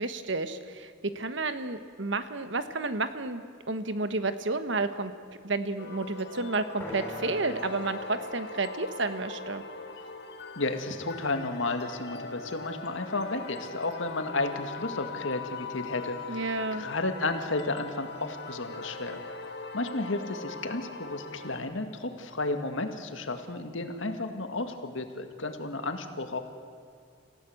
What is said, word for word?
Richtig. Wie kann man machen was kann man machen, um die Motivation mal komp wenn die Motivation mal komplett fehlt, aber man trotzdem kreativ sein möchte? Ja, es ist total normal, dass die Motivation manchmal einfach weg ist, auch wenn man eigentlich Lust auf Kreativität hätte. Ja. Gerade dann fällt der Anfang oft besonders schwer. Manchmal hilft es, sich ganz bewusst kleine, druckfreie Momente zu schaffen, in denen einfach nur ausprobiert wird, ganz ohne Anspruch auf